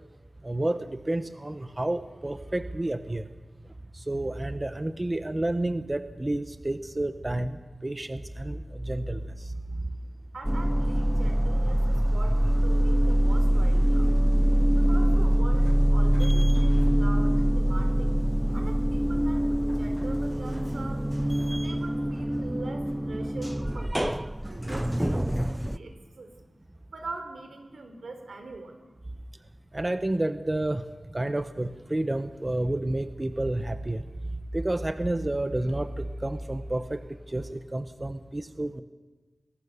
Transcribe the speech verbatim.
Our worth depends on how perfect we appear. So, and uncle- unlearning that beliefs takes uh, time, patience, and gentleness. And I believe gentleness is what people need the most right now. Because the world always feels loud and demanding. And if people were gentle with themselves, they would feel less pressure to perform and just simply exist without needing to impress anyone. And I think that the kind of freedom uh, would make people happier because happiness uh, does not come from perfect pictures, it comes from peaceful